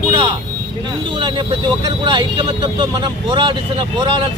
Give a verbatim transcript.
కూడా హిందువులు అనే ప్రతి ఒక్కరు కూడా ఐకమత్యంతో మనం పోరాడుతున్న పోరాడాల్సిన